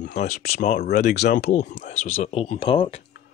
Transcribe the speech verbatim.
Nice smart red example. This was at Alton Park.